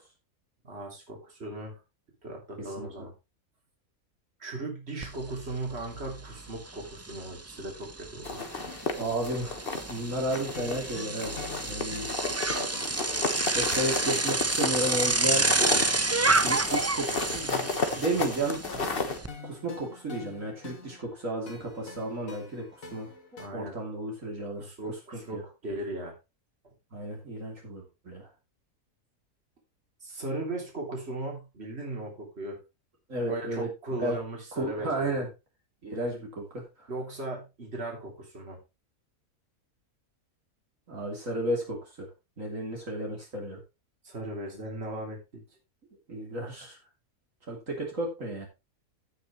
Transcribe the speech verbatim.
Ağız kokusunu bir tur atlatalım o zaman. Çürük diş kokusu mu kanka, kusmuk kokusu mu? İkisi de çok kötü. Abi bunlar abi fena şeyler ha. Tekrar etmek istemiyorum o yüzden. Demeyeceğim. Kusmuk kokusu diyeceğim ya. Çürük diş kokusu ağzını kapatsa almam belki de kusmu ortamda olduğu sürece ağzı kusmuk, kusmuk gelir ya. Aynen, iğrenç olur ya. Sarı bez kokusu mu? Bildin mi o kokuyu? Evet. Böyle evet, çok kullanılmış evet, sarı bez. Aynen. İğrenç bir koku. Yoksa idrar kokusu mu? Abi sarı bez kokusu. Nedenini söylemek istemiyorum. Sarı bezden devam ettik. İdrar. Çok da kötü kokmuyor ya.